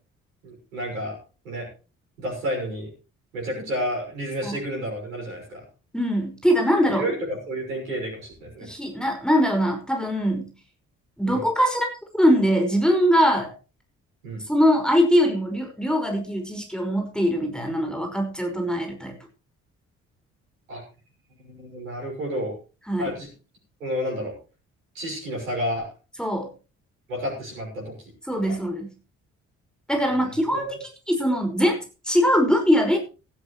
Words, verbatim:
なんかね、ダッサいのにめちゃくちゃリズムしてくるんだろうってなるじゃないですか。うん。ていうか、なんだろう。とかそういう典型例かもしれないですね。ひななんだろうな、多分、どこかしらの部分で自分が、うん、その相手よりも凌駕できる知識を持っているみたいなのが分かっちゃうとなえるタイプ。あ、なるほど。はい。このなんだろう、知識の差がそう分かってしまったとき。そうです、そうです。だからまあ基本的にその全然違う分野で